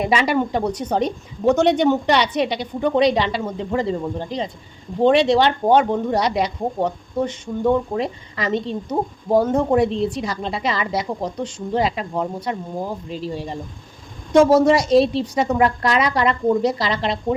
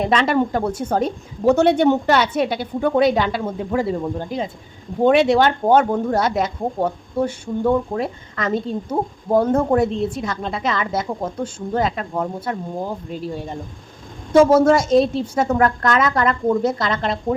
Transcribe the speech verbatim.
ডানটার মুখটা বলছি সরি বোতলের যে মুখটা আছে এটাকে ফুটো করে এই ডানটার মধ্যে ভরে দেবে বন্ধুরা, ঠিক আছে। ভরে দেওয়ার পর বন্ধুরা দেখো কত সুন্দর করে আমি কিন্তু বন্ধ করে দিয়েছি ঢাকনাটাকে, আর দেখো কত সুন্দর একটা ঘর মোছার মপ রেডি হয়ে গেল। তো বন্ধুরা এই টিপসটা তোমরা কারা কারা করবে, কারা কারা করে